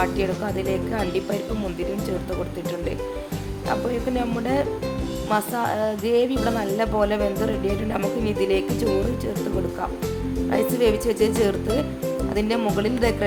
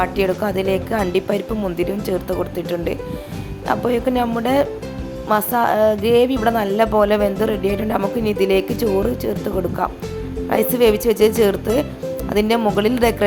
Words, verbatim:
വാട്ടിയെടുക്കും. അതിലേക്ക് അണ്ടിപ്പരിപ്പ് മുന്തിരിയും ചേർത്ത് കൊടുത്തിട്ടുണ്ട്. അപ്പോഴേക്കും നമ്മുടെ മസാ ഗ്രേവി ഇവിടെ നല്ല പോലെ വെന്ത് റെഡി ആയിട്ടുണ്ട്. നമുക്ക് ഇനി ഇതിലേക്ക് ചോറ് ചേർത്ത് കൊടുക്കാം. റൈസ് വേവിച്ച് വെച്ച് ചേർത്ത് അതിൻ്റെ മുകളിൽ ഡെക്കറേറ്റ്